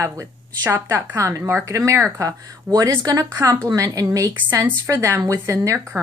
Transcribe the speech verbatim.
with shop dot com and Market America, what is going to complement and make sense for them within their current